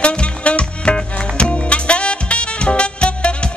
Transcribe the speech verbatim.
(no speech)